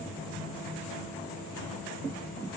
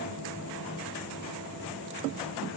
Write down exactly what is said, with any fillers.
(no speech)